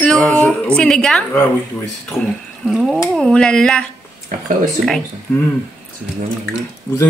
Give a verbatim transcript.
L'eau ah, oui. Sénégal. Ah oui, oui, c'est trop bon. Oh là là. Après, ouais, c'est okay. bon ça. Mmh. C'est bien, oui. Vous avez